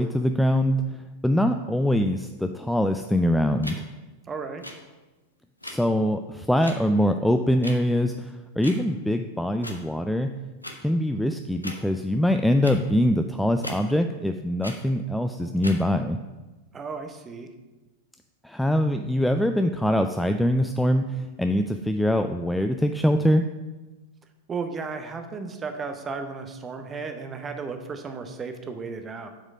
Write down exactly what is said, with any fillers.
to the ground, but not always the tallest thing around. All right. So flat or more open areas, or even big bodies of water, can be risky because you might end up being the tallest object if nothing else is nearby. Oh, I see. Have you ever been caught outside during a storm and needed to figure out where to take shelter? Well, yeah, I have been stuck outside when a storm hit, and I had to look for somewhere safe to wait it out.